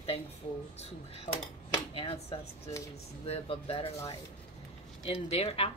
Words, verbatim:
thankful to help the ancestors live a better life in their